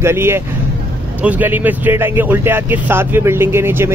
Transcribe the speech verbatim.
गली है, उस गली में स्ट्रेट आएंगे, उल्टे हाथ की सातवीं बिल्डिंग के नीचे